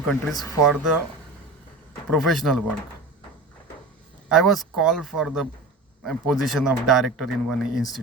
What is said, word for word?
countries for the professional work. I was called for the position of director in one institute.